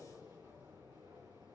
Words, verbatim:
(no speech)